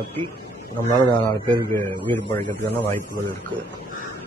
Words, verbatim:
பற்றி நம்மளால நாலு பேருக்கு உயிர் பழைக்கிறதுக்கான வாய்ப்புகள் இருக்குது.